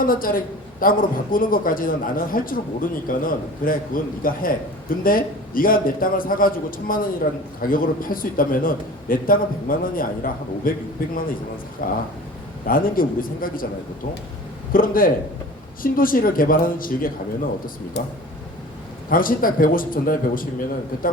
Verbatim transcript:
만 원짜리 땅으로 바꾸는 것까지는 나는 할 줄 모르니까는 그래 그건 네가 해. 근데 네가 내 땅을 사가지고 천만 원이라는 가격으로 팔 수 있다면은 내 땅은 백만 원이 아니라 한 오백, 육백만 원 이상은 사가. 라는 게 우리 생각이잖아요 보통. 그런데 신도시를 개발하는 지역에 가면은 어떻습니까? 당신 땅 백오십, 전단위 백오십이면은 그 땅